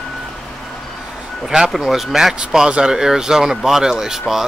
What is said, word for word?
What happened was Max Spas out of Arizona bought L A Spas.